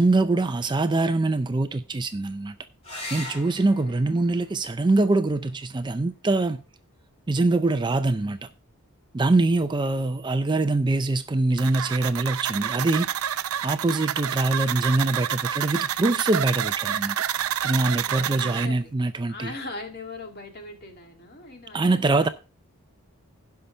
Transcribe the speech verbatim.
సడెన్‌గా కూడా అసాధారణమైన గ్రోత్ వచ్చేసిందనమాట. నేను చూసిన ఒక రెండు, మూడు నెలలకి సడెన్‌గా కూడా గ్రోత్ వచ్చేసింది. అది అంత నిజంగా కూడా రాదనమాట. దాన్ని ఒక అల్గారిథమ్ బేస్ చేసుకొని నిజంగా చేయడం వల్ల వచ్చింది. అది ఆపోజిట్ ట్రావెలర్ నిజంగానే బయట పెట్టాడు. విత్ ప్రూఫ్స్ బయట పెట్టాడనమాట. తను ఆ నెట్వర్క్‌లో జాయిన్ అయినటువంటి ఆయనెవరో బయట పెట్టాడాయన. ఆయన ఆయన తర్వాత